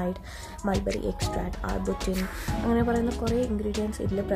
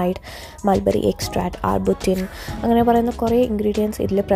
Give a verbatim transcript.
mulberry extract, arbutin, അങ്ങനെ പറയുന്ന കുറേ ഇൻഗ്രീഡിയൻസ് ഇതിൽ